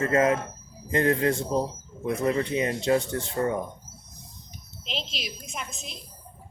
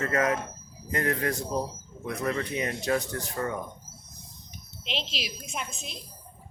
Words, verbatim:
God, indivisible, with liberty and justice for all. Thank you. Please have a seat.